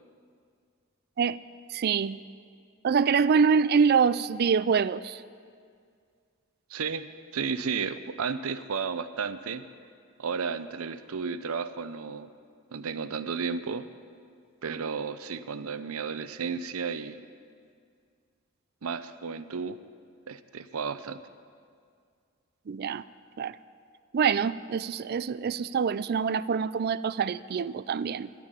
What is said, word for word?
Eh, sí. O sea, que eres bueno en, en los videojuegos. Sí, sí, sí. Antes jugaba bastante. Ahora entre el estudio y trabajo no, no tengo tanto tiempo. Pero sí, cuando en mi adolescencia y más juventud, este, jugaba bastante. Ya, claro. Bueno, eso, es- eso, eso está bueno, es una buena forma como de pasar el tiempo también.